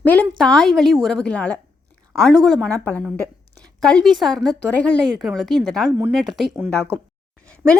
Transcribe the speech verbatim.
மேலும் தாய் வழி உறவுகளால் அனுகூலமான பலனுண்டு. கல்வி சார்ந்த துறைகளில் இருக்கிறவங்களுக்கு இந்த நாள் முன்னேற்றத்தை உண்டாக்கும். மேலும்